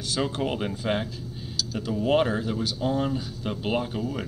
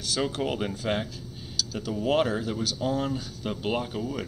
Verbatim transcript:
So cold, in fact, that the water that was on the block of wood